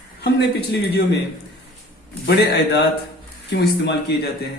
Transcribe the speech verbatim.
हमने पिछली वीडियो में बड़े आयदात क्यों इस्तेमाल किए जाते हैं,